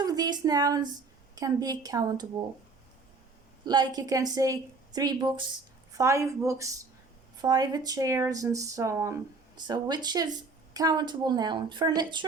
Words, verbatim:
of these nouns can be countable. Like you can say three books, five books, five chairs, and so on. So which is countable noun? Furniture